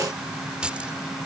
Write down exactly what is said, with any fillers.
(no speech)